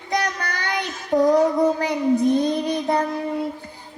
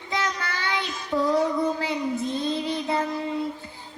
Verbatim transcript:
പോകുമെൻ ജീവിതം